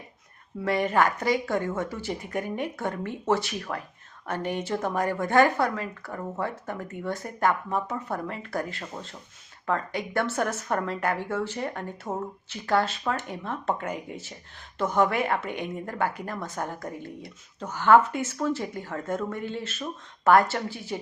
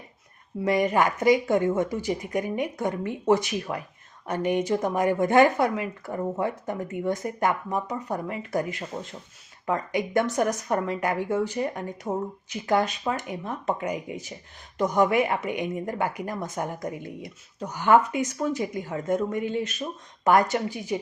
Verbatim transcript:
મેં રાત્રે કર્યું હતું જેથી કરીને ગરમી ઓછી હોય. અને જો તમારે વધારે ફર્મેન્ટ કરવું હોય તો તમે દિવસે તાપમાં પણ ફર્મેન્ટ કરી શકો છો. પણ એકદમ સરસ ફર્મેન્ટ આવી ગયું છે અને થોડું ચીકાશ પણ એમાં પકડાઈ ગઈ છે. તો હવે આપણે એની અંદર બાકીના મસાલા કરી લઈએ. તો હાફ ટીસ્પૂન જેટલી હળદર ઉમેરી લઈશું, પાંચ ચમચી જેટલી